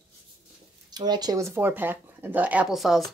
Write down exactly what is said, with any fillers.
Or actually, it was a four pack. The applesauce